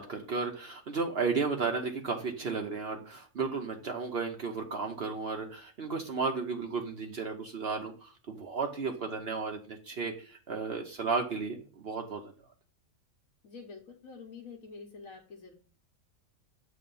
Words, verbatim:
करके और जो आइडिया बता रहे हैं देखिए काफ़ी अच्छे लग रहे हैं और बिल्कुल मैं चाहूँगा इनके ऊपर काम करूँ और इनको इस्तेमाल करके बिल्कुल अपनी दिनचर्या को सुधार लूँ। तो बहुत ही आपका धन्यवाद इतने अच्छे अ, सलाह के लिए। बहुत-बहुत धन्यवाद। जी, बिल्कुल और उम्मीद है कि मेरी सलाह आपकी ज़रूर